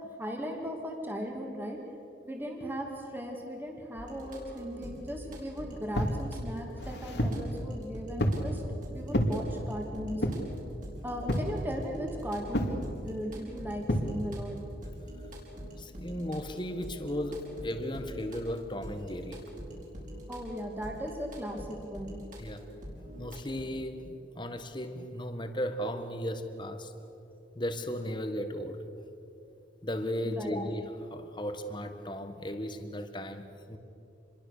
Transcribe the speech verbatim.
highlight of our childhood, right? We didn't have stress, we didn't have overthinking. Just we would grab some snacks that our mothers would give and just we would watch cartoons. Uh, can you tell me which cartoon uh, did you like seeing a lot? See, mostly which was everyone's favorite was Tom and Jerry. Oh yeah, that is a classic one. Yeah, mostly, honestly, no matter how many years pass, that show never get old. The way Right. Jerry ho- outsmart Tom every single time